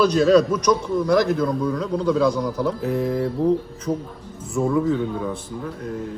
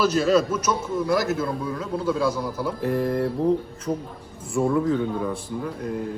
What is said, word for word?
Ciğer, evet, bu çok merak ediyorum bu ürünü. Bunu da biraz anlatalım. Ee, bu çok zorlu bir üründür aslında. Ee,